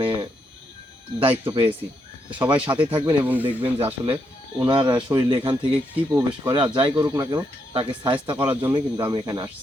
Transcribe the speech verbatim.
দায়িত্ব পেয়েছি। সবাই সাথে থাকবেন এবং দেখবেন যে আসলে ওনার শরীরে এখান থেকে কি প্রবেশ করে, আর যাই করুক না কেন তাকে সাহায্য করার জন্য কিন্তু আমি এখানে আসছি।